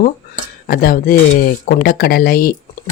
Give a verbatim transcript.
அதாவது கொண்டக்கடலை,